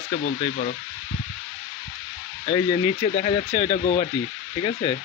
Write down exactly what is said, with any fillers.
বলতেই পারো। এই যে নিচে দেখা যাচ্ছে ওইটা গৌহাটি, ঠিক আছে।